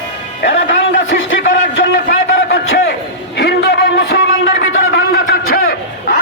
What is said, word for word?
এরা দাঙ্গা সৃষ্টি করার জন্য পায়তারা করছে, হিন্দু এবং মুসলমানদের ভিতরে দাঙ্গা চাচ্ছে।